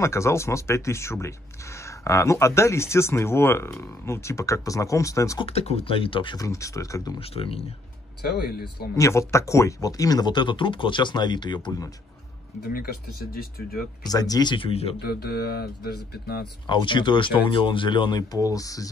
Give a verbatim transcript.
оказалось у нас пять тысяч рублей. А, ну, отдали, естественно, его, ну, типа, как по знакомству, наверное. Сколько такой вот на Авито вообще в рынке стоит, как думаешь, твое мнение? Целый или сломанный? Не, вот такой, вот именно вот эту трубку, вот сейчас на Авито ее пульнуть. Да, мне кажется, за десять уйдет. За десять уйдет? Да, да, даже за пятнадцать. А учитывая, что у него он зеленый полос,